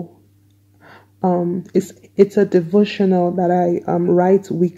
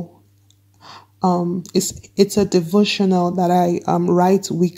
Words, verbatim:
Um, it's, it's a devotional that I um, write weekly.